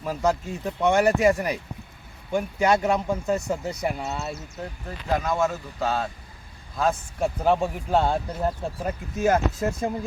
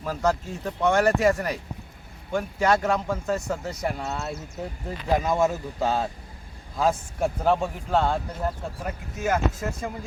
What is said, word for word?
म्हणतात की इथं पवायलाच यायचं नाही, पण त्या ग्रामपंचायत सदस्यांना इथं जे जनावरं धुतात हा कचरा बघितला तर ह्या कचरा किती अक्षरशः म्हणजे